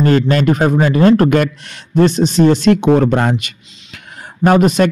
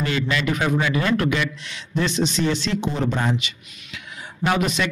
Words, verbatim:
need ninety-five to ninety-nine to get this C S C core branch. Now the second